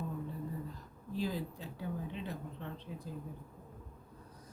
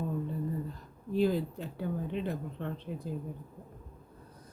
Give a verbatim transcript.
കൊണ്ടുവന്നത് ഈ അറ്റം വരെ ഡബിൾ ക്രോഷേ ചെയ്തെടുക്കുക.